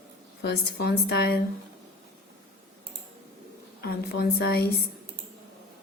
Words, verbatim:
First, font style and font size.